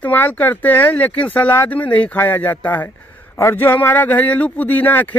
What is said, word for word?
इस्तेमाल करते हैं, लेकिन सलाद में नहीं खाया जाता है। और जो हमारा घरेलू पुदीना है